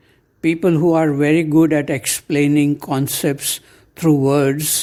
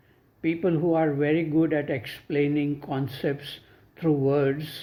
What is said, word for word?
People who are very good at explaining concepts through words